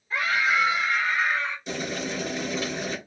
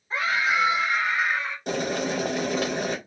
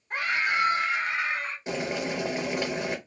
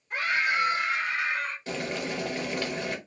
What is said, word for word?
(no speech)